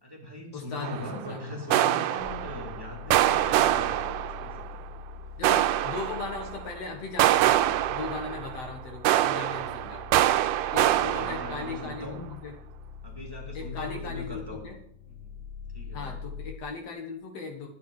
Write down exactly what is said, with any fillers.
अरे भाई उस्ताद नहीं सुन सकता। जब दो को गाना उसका पहले अभी जा दो गाना मैं बता रहा हूँ तेरे को, काली काली अभी जाके एक काली काली जुल्फों के, हाँ तो एक काली काली जुल्फों के एक दो